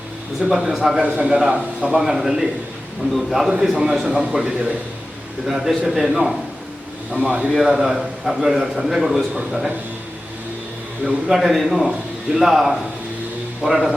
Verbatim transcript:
ಕೃಷಿ ಪತ್ತಿನ ಸಹಕಾರಿ ಸಂಘದ ಸಭಾಂಗಣದಲ್ಲಿ ಒಂದು ಜಾಗೃತಿ ಸಮಾವೇಶ ಹಮ್ಮಿಕೊಂಡಿದ್ದೇವೆ. ಇದರ ಅಧ್ಯಕ್ಷತೆಯನ್ನು ನಮ್ಮ ಹಿರಿಯರಾದ ಅಬ್ಬೇಗೌಡ ಚಂದ್ರೇಗೌಡ ವಹಿಸಿಕೊಳ್ತಾರೆ. ಇದರ ಉದ್ಘಾಟನೆಯನ್ನು ಜಿಲ್ಲಾ ಹೋರಾಟ